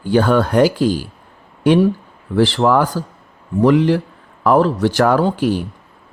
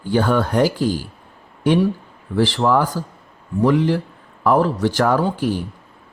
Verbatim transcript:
यह है कि इन विश्वास, मूल्य और विचारों की